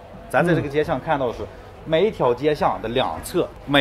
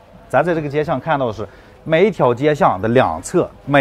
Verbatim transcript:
咱在这个街巷看到的是，每一条街巷的两侧每